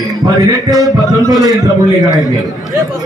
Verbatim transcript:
பதினெட்டு பத்தொன்பது என்ற புள்ளிகளை